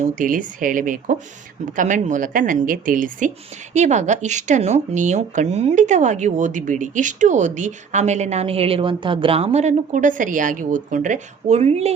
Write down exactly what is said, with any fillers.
ನೀವು ತಿಳಿಸಿ ಹೇಳಬೇಕು, ಕಮೆಂಟ್ ಮೂಲಕ ನನಗೆ ತಿಳಿಸಿ. ಇವಾಗ ಇಷ್ಟನ್ನು ನೀವು ಖಂಡಿತವಾಗಿ ಓದಿಬಿಡಿ. ಇಷ್ಟು ಓದಿ ಆಮೇಲೆ ನಾನು ಹೇಳಿರುವಂತಹ ಗ್ರಾಮರನ್ನು ಕೂಡ ಸರಿಯಾಗಿ ಓದ್ಕೊಂಡ್ರೆ ಒಳ್ಳೆ